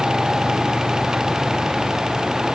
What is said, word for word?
(no speech)